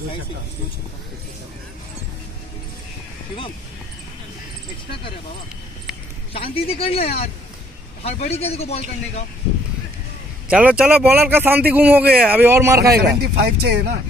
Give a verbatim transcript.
Shivam extra कर रहा बाबा, शांति से कर ले यार, हड़बड़ी कैसे को बॉल करने का। चलो चलो बॉलर का शांति गुम हो गया, अभी और मार खाएगा। पचहत्तर चाहिए ना।